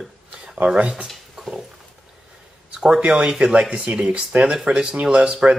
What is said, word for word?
Alright, cool. Scorpio, if you'd like to see the extended for this new left spread,